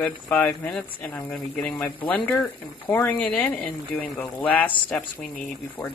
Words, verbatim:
Good five minutes, and I'm going to be getting my blender and pouring it in and doing the last steps we need before